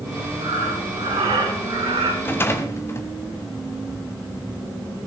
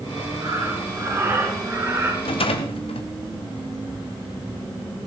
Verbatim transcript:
(no speech)